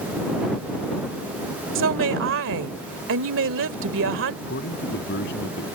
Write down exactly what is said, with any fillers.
So may I, and you may live to be a hundred. According to the version of the